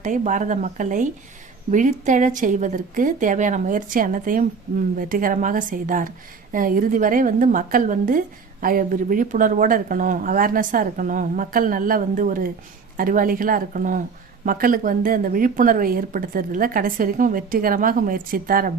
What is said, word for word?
பாரத மக்களை விழித்தெழச் செய்வதற்கு தேவையான முயற்சி அனைத்தையும் வெற்றிகரமாக செய்தார். இறுதி வரை வந்து மக்கள் வந்து விழிப்புணர்வோடு இருக்கணும், அவேர்னஸாக இருக்கணும், மக்கள் நல்லா வந்து ஒரு அறிவாளிகளாக இருக்கணும், மக்களுக்கு வந்து அந்த விழிப்புணர்வை ஏற்படுத்துறதுல கடைசி வரைக்கும் வெற்றிகரமாக முயற்சித்தார்.